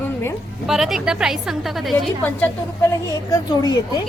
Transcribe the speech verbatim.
परत एकदा प्राइस सांगता का त्याची? पंच्याहत्तर रुपयाला ही एकच जोडी येते.